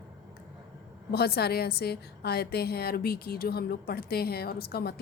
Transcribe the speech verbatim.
बहुत सारे ऐसे आयतें हैं अरबी की जो हम लोग पढ़ते हैं और उसका मतलब